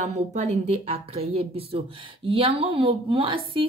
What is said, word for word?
mopali nde a créé biso yango mo mwasi